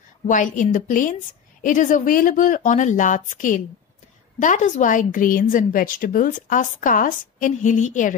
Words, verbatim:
while in the plains, it is available on a large scale. That is why grains and vegetables are scarce in hilly areas.